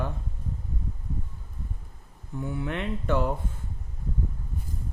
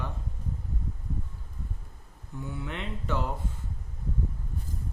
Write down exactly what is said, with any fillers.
moment of